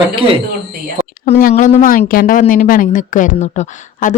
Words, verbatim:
അപ്പൊ ഞങ്ങളൊന്നും വാങ്ങിക്കാണ്ട് വന്നതിന് പിണങ്ങി നിൽക്കുമായിരുന്നു കേട്ടോ. അത്